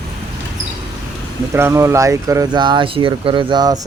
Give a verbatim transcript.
मित्रांनो, लाईक कर जा, शेअर कर जा.